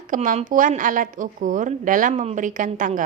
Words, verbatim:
kemampuan alat ukur dalam memberikan tanggapan